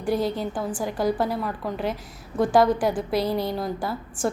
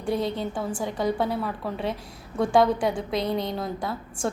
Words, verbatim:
ಇದ್ರೆ ಹೇಗೆ ಅಂತ ಒಂದ್ಸರಿ ಕಲ್ಪನೆ ಮಾಡಿಕೊಂಡ್ರೆ ಗೊತ್ತಾಗುತ್ತೆ ಅದು ಪೇಯ್ನ್ ಏನು ಅಂತ. ಸೊ